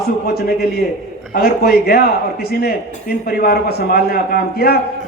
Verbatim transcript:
पोंछने के लिए अगर कोई गया और किसी ने इन परिवारों का संभालने का काम किया